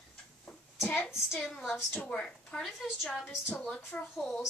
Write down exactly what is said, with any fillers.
Ted Stinn loves to work. Part of his job is to look for holes